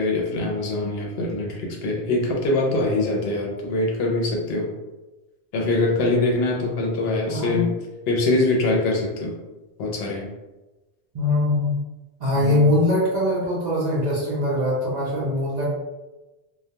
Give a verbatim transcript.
या फिर अमेज़न या फिर नेटफ्लिक्स पे एक हफ्ते बाद तो आ ही जाता है यार, तो वेट कर भी सकते हो। या फिर अगर कल ही देखना है तो कल तो ऐसे वेब सीरीज़ भी ट्राई कर सकते हो, बहुत सारे हैं। हाँ, ये मूनलाइट का मेरे को थोड़ा सा इंटरेस्टिंग लग रहा है, तो मैं शायद मूनलाइट